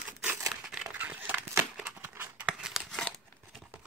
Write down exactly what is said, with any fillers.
(no speech)